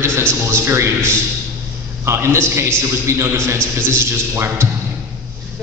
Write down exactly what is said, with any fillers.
defensible as fair use. Uh, in this case, there would be no defense because this is just wiretapping.